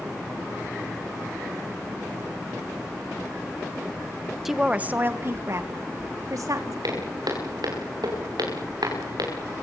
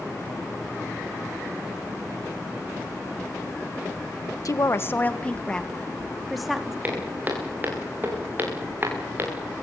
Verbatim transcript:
She wore a soiled pink wrap. Her socks.